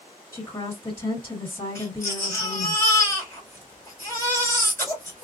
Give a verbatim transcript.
She crossed the tent to the side of the aeroplane.